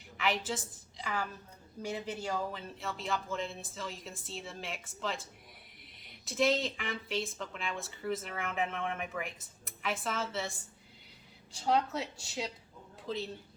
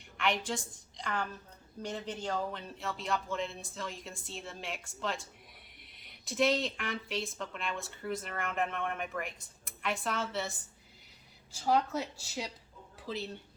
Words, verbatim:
I just um, made a video and it'll be uploaded and so you can see the mix. But today on Facebook, when I was cruising around on my, one of my breaks, I saw this chocolate chip pudding